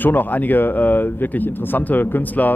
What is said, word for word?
Schon auch einige äh, wirklich interessante Künstler.